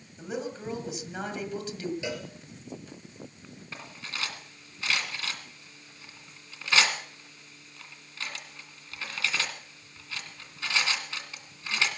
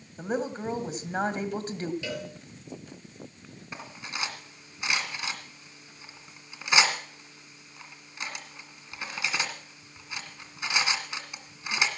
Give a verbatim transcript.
The little girl was not able to do it.